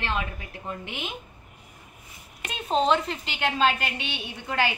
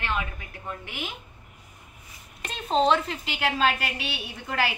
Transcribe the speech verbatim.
Order పెట్టుకోండి. Four ఫిఫ్టీకి అనమాట అండి. ఇవి కూడా